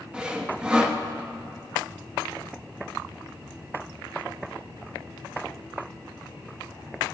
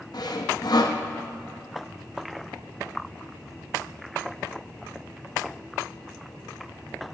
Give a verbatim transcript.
(no speech)